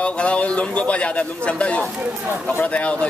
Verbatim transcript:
Kalau belum gue apa ya, belum sampai yuk. Kapan tengah atau